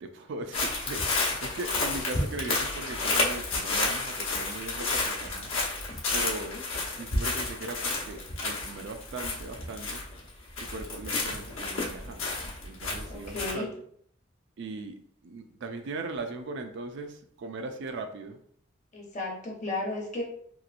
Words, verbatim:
te puedo decir que, es que en mi caso creería que es porque tengo muy pero sí siempre pensé que era porque al comer bastante, bastante, el cuerpo le entonces okay. Y también tiene relación con entonces comer así de rápido. Exacto, claro, es que